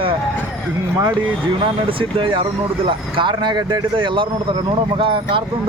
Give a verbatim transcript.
ಹಿಂಗೆ ಮಾಡಿ ಜೀವನ ನಡೆಸಿದ್ದ ಯಾರು ನೋಡುದಿಲ್ಲ. ಕಾರ್ನಾಗ ಅಡ್ಡಾಡಿದ ಎಲ್ಲರೂ ನೋಡ್ತಾರೆ, ನೋಡೋ ಮಗ ಕಾರ್ ತಂದ